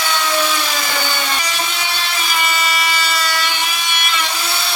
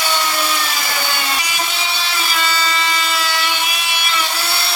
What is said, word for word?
(no speech)